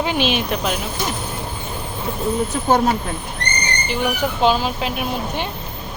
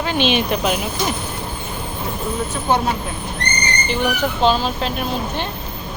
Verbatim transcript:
তবে নিয়ে নিতে পারেন। ওকে, এগুলো হচ্ছে ফর্মাল প্যান্ট। এগুলো হচ্ছে ফর্মাল প্যান্টের মধ্যে